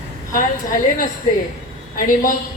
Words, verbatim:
हाल झाले नसते आणि मग